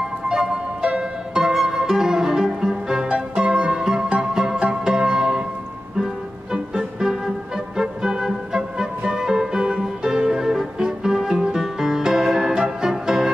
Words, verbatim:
(no speech)